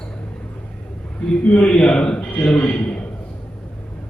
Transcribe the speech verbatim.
കിഫ്ബി വഴിയാണ് ചെലവഴിക്കുക.